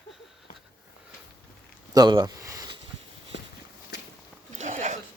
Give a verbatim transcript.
Dobra.